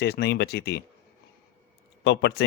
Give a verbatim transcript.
Stage नहीं बची थी। पोपट से